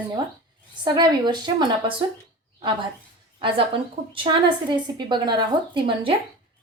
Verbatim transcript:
धन्यवाद. सगळ्या व्ह्यूअर्सचे मनापासून आभार. आज आपण खूप छान अशी रेसिपी बघणार आहोत, ती म्हणजे